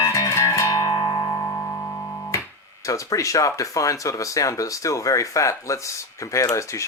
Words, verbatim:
So it's a pretty sharp, defined sort of a sound, but it's still very fat. Let's compare those two